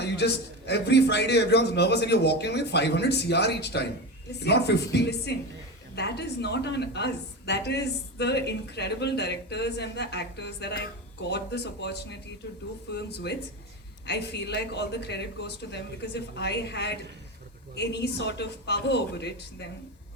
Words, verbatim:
You just, every Friday everyone's nervous and you're walking with five hundred C R each time. Listen, not fifty. Listen, that is not on us. That is the incredible directors and the actors that I got this opportunity to do films with. I feel like all the credit goes to them, because if I had any sort of power over it, then